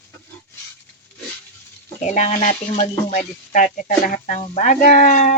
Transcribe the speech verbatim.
Kailangan nating maging madiskarte sa lahat ng bagay.